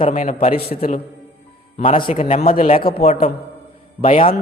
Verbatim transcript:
కరమైన పరిస్థితులు, మానసిక నెమ్మది లేకపోవటం, భయాన్